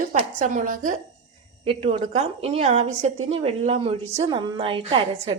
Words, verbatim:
പച്ചമുളക് ഇട്ട് കൊടുക്കാം. ഇനി ആവശ്യത്തിന് വെള്ളം ഒഴിച്ച് നന്നായിട്ട് അരച്ചെടുക്കാം.